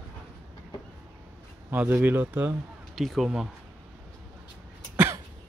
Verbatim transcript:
Madhabilata tecoma.